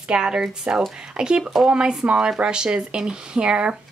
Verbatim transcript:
scattered. So I keep all my smaller brushes in here.